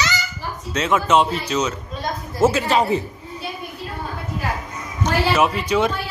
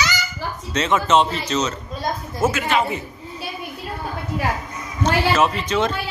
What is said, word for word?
देखो टॉफी चोर, वो गिर जाओगे। टॉफी चोर